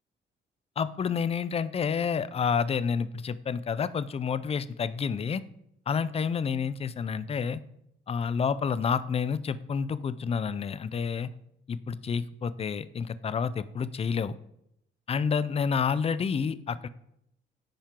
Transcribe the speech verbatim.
అప్పుడు నేనేంటంటే ఆహ్, అదే నేనిప్పుడు చెప్పాను కదా! కొంచెం మోటివేషన్ తగ్గింది. అలాంటి టైంలో నేనేం చేశానంటే ఆహ్, లోపల నాకు నేను చెప్పుకుంటూ కూర్చున్నానండి. అంటే ఇప్పుడు చేయకపోతే ఇంక తర్వాత ఎప్పుడు చేయలేవు. అండ్ నేను ఆల్రెడీ అక్కడ